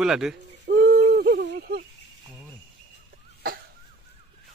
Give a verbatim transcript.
là đưa